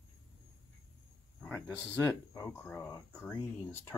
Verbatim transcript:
All right, this is it. Okra, greens, turn.